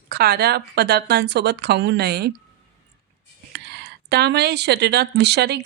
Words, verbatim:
खाऱ्या पदार्थांसोबत खाऊ नये. त्यामुळे शरीरात विषारी